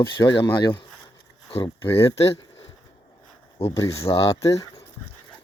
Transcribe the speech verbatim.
Все, я маю кропити, обрізати